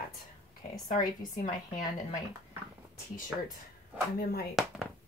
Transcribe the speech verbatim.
Okay, sorry if you see my hand in my t-shirt. I'm in my